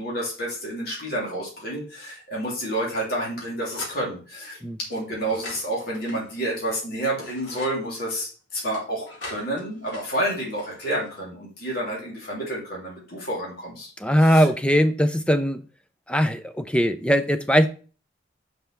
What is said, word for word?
nur das Beste in den Spielern rausbringen. Er muss die Leute halt dahin bringen, dass sie es können. Mhm. Und genauso ist es auch, wenn jemand dir etwas näher bringen soll, muss er es zwar auch können, aber vor allen Dingen auch erklären können und dir dann halt irgendwie vermitteln können, damit du vorankommst. Ah, okay, das ist dann, ah, okay, ja, jetzt weiß